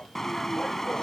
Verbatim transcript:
(no speech)